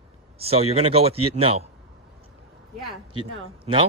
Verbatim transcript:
So you're going to go with the, no. Yeah, you, no. No?